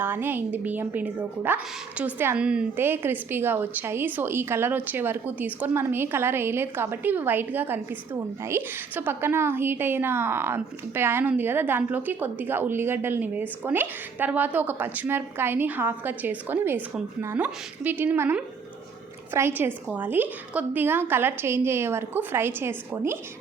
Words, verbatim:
అలానే అయింది బియ్యం పిండితో కూడా. చూస్తే అంతే క్రిస్పీగా వచ్చాయి. సో ఈ కలర్ వచ్చే వరకు తీసుకొని, మనం ఏ కలర్ వేయలేదు కాబట్టి ఇవి వైట్గా కనిపిస్తూ ఉంటాయి. సో పక్కన హీట్ అయిన ప్యాన్ ఉంది కదా, దాంట్లోకి కొద్దిగా ఉల్లిగడ్డల్ని వేసుకొని తర్వాత ఒక పచ్చిమిరపకాయని హాఫ్ కట్ చేసుకొని వేసుకుంటున్నాను. వీటిని మనం ఫ్రై చేసుకోవాలి. కొద్దిగా కలర్ చేంజ్ అయ్యే వరకు ఫ్రై చేసుకొని